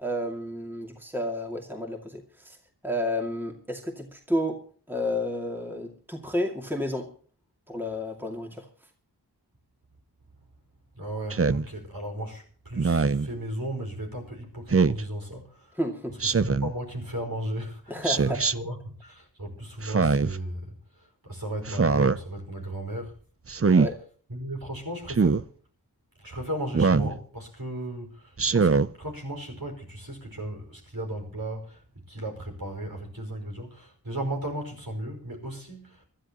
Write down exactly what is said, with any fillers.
Euh, du coup, c'est à, ouais, c'est à moi de la poser. Euh, est-ce que tu es plutôt euh, tout prêt ou fait maison pour la, pour la nourriture? Ah ouais, ten, ok. Alors moi je suis plus fait nine, maison, mais je vais être un peu hypocrite en eight, disant ça. Parce que c'est pas seven, moi qui me fais à manger. Tu six, vois. Genre le plus souvent c'est. five, Bah, ça va être ma mère ou four, ça va être ma grand-mère. three, Ouais, Mais franchement, je préfère. two, Je préfère manger chez one, moi parce que parce que zero. quand tu manges chez toi et que tu sais ce que tu as, ce qu'il y a dans le plat et qui l'a préparé, avec quels ingrédients, déjà mentalement tu te sens mieux, mais aussi